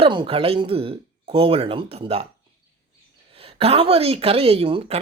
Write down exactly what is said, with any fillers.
குற்றம் களைந்து கோவலனிடம் தந்தார். காவிரி கரையையும்